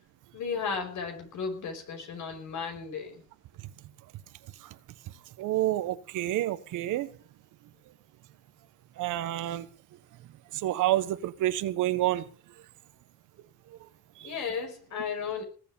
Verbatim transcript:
We have that group discussion on Monday. Oh, okay, okay. And so, how's the preparation going on? Yes, iron.